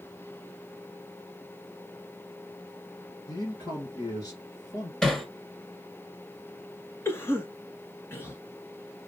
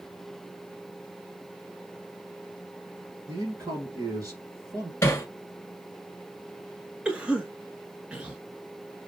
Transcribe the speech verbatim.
Income is fun.